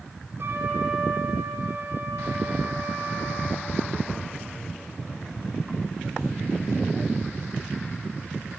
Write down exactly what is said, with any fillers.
(no speech)